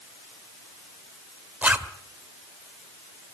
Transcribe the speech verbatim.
(no speech)